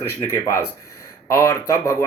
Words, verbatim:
कृष्ण के पास। और तब भगवान